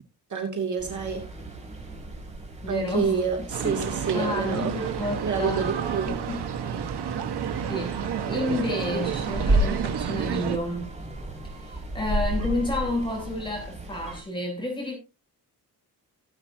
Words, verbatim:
Anche io, sai. Anche Vero? io. Sì, sì, sì, io Ah, meno me la vedo di più. sì. Invece, inizio io. Eh, incominciamo un po' sul facile. Preferi